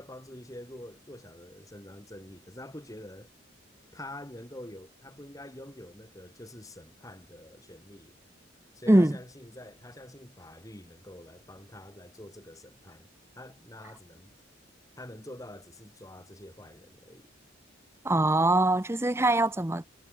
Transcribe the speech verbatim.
帮助一些弱弱小的人伸张正义，可是他不觉得他能够有，他不应该拥有那个就是审判的权利，所以他相信在、嗯、他相信法律能够来帮他来做这个审判，他那他只能他能做到的只是抓这些坏人而已。哦，就是看要怎么